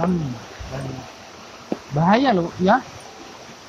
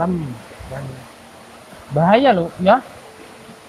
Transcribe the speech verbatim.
dan bahaya loh ya.